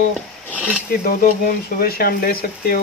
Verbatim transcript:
इसकी दो दो बूंद सुबह शाम ले सकते हो।